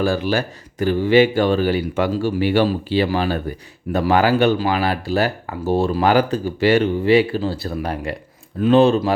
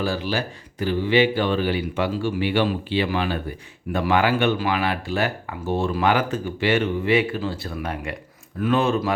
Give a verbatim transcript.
வேட்பாளரில் திரு விவேக் அவர்களின் பங்கு மிக முக்கியமானது. இந்த மரங்கள் மாநாட்டில் அங்கே ஒரு மரத்துக்கு பேர் விவேக்குன்னு வச்சுருந்தாங்க. இன்னொரு மர